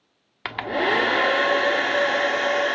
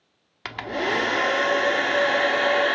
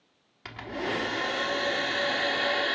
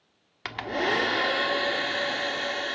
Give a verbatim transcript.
(no speech)